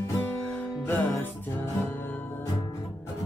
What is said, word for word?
Basta